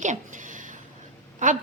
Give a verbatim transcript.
ठीक है। अब